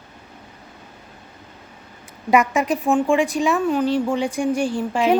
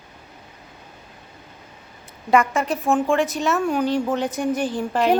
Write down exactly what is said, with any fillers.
ডাক্তারকে ফোন করেছিলাম, উনি বলেছেন যে হিম পাইরিন